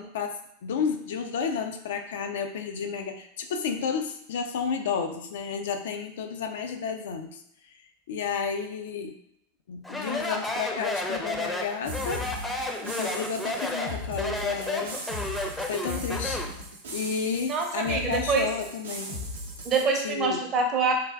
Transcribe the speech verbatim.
de uns, de uns dois anos pra cá, né, eu perdi minha gata. Tipo assim, todos já são idosos, né? Já tem todos há mais de dez anos. E aí, de uns anos pra cá, eu perdi minha gata. Foi tão triste. E nossa, a amiga, depois, depois tu me mostra pra tatuar.